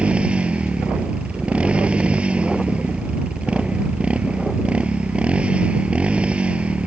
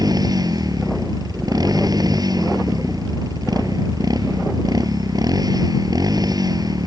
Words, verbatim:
(no speech)